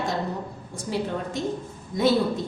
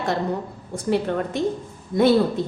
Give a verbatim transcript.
कर्मों उसमें प्रवृत्ति नहीं होती।